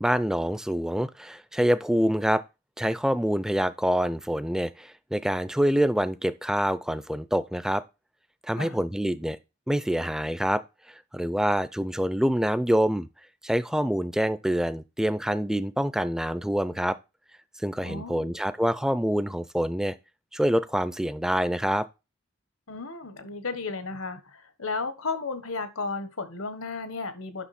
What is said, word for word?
บ้านหนองสวงชัยภูมิครับใช้ข้อมูลพยากรณ์ฝนเนี่ยในการช่วยเลื่อนวันเก็บข้าวก่อนฝนตกนะครับทำให้ผลผลิตเนี่ยไม่เสียหายครับหรือว่าชุมชนลุ่มน้ำยมใช้ข้อมูลแจ้งเตือนเตรียมคันดินป้องกันน้ำท่วมครับซึ่งก็อ๋อเห็นผลชัดว่าข้อมูลของฝนเนี่ยช่วยลดความเสี่ยงได้นะครับ อืมแบบนี้ก็ดีเลยนะคะแล้วข้อมูลพยากรณ์ฝนล่วงหน้าเนี่ยมีบท